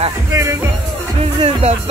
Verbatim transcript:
This is the